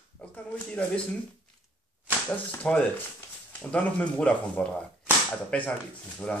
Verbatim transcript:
Das kann ruhig jeder wissen. Das ist toll. Und dann noch mit dem Vodafone-Vertrag. Also besser geht's nicht, oder?